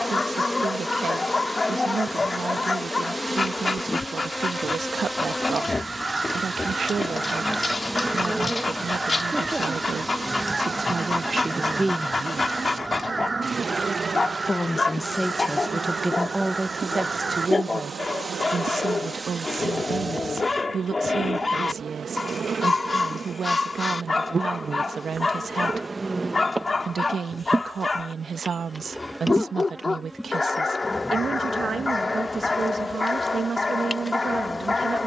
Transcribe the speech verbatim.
It's a finger pen. There's another one I do with in Clean Beauty for the fingerless cutwear fluff, and I can feel their heads. Now I've got another needle fibre to tie off shoe with V-line. Fawns and satyrs would have given all they possessed to win her, and so would old Cinderillas, who looks young for his years, and Pan, who wears a garland of rye leaves around his head. And again he caught me in his arms and smothered me with kisses. In winter time, when the earth is frozen hard, they must remain on the ground and cannot